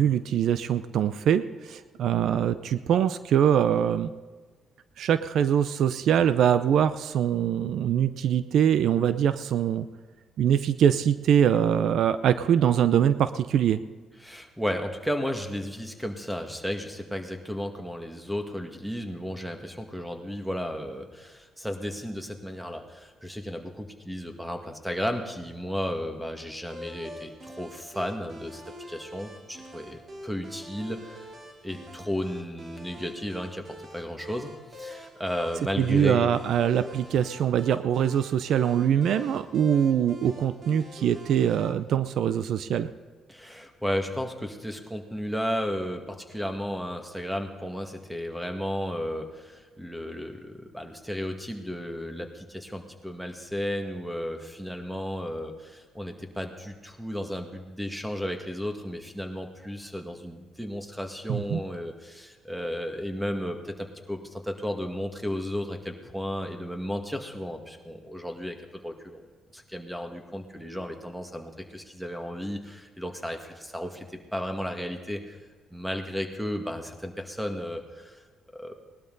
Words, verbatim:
vu l'utilisation que tu en fais, heu, tu penses que, heu, chaque réseau social va avoir son utilité et on va dire son une efficacité, heu, accrue dans un domaine particulier? Ouais, en tout cas, moi, je les utilise comme ça. C'est vrai que je sais pas exactement comment les autres l'utilisent, mais bon, j'ai l'impression qu'aujourd'hui, voilà, heu, ça se dessine de cette manière-là. Je sais qu'il y en a beaucoup qui utilisent, par exemple, Instagram, qui, moi, heu, bah, j'ai jamais été trop fan de cette application. J'ai trouvé peu utile et trop négative, hein, qui apportait pas grand-chose. Heu, C'était dû malgré à à l'application, on va dire, au réseau social en lui-même ou au contenu qui était, heu, dans ce réseau social? Ouais, je pense que c'était ce contenu-là, heu, particulièrement à Instagram. Pour moi, c'était vraiment, heu, le le le, bah, le stéréotype de l'application un petit peu malsaine où, heu, finalement, heu, on n'était pas du tout dans un but d'échange avec les autres, mais finalement plus dans une Mmh mh. démonstration, heu heu et même, heu, peut-être un petit peu ostentatoire de montrer aux autres à quel point et de même mentir souvent, hein, puisqu'on aujourd'hui, avec un peu de recul, on s'est quand même bien rendu compte que les gens avaient tendance à montrer que ce qu'ils avaient envie et donc ça reflé ça reflétait pas vraiment la réalité malgré que, bah, certaines personnes, heu heu